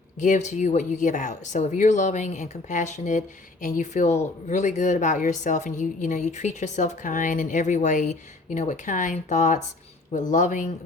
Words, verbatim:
give to you what you give out. So if you're loving and compassionate and you feel really good about yourself, and you, you know, you treat yourself kind in every way, you know, with kind thoughts, with loving